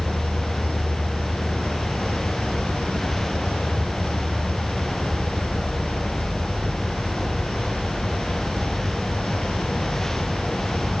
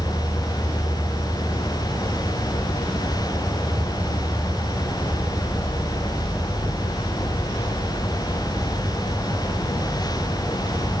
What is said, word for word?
(no speech)